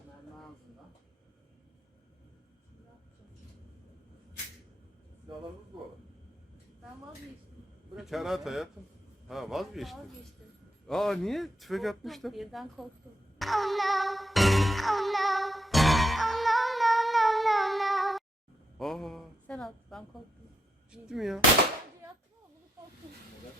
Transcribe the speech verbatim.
Silahlarımız bu. Ben vazgeçtim. Kenara at hayatım. Ha vazgeçtin. Vazgeçtim. Aa niye? Tüfek atmıştım. Birden korktum. Oh no. Oh no. Oh no no no no no. Aa. Sen at, ben korktum. Ciddi mi ya? Önce yattım ama bunu korktum.